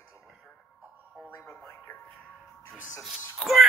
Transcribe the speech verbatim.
Deliver a holy reminder to subscribe.